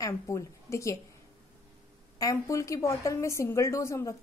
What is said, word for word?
Ampoule. देखिए ampoule की bottle में सिंगल डोज हम रख